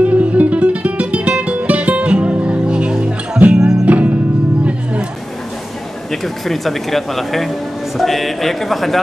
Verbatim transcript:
יקב כפיר נמצא בקריית מלאכי. היקב החדש